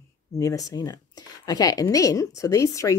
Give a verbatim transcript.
Never seen it. Okay, and then, so these three